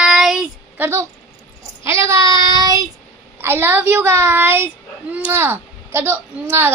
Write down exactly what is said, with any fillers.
Guys कर दो, hello guys, I love you guys, कर दो।